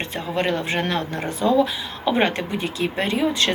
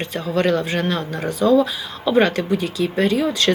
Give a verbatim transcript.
Це говорила вже неодноразово, обрати будь-який період,